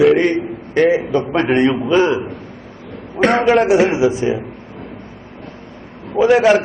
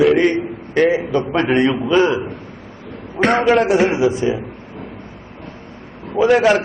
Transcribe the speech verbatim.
ਮੇਰੀ ਇਹ ਦੁੱਖ ਭੰਜਣੀ ਹੋਊਗਾ, ਉਹਨਾਂ ਨੂੰ ਕਿਹੜਾ ਕਿਸੇ ਨੇ ਦੱਸਿਆ? ਉਹਦੇ ਕਰਕੇ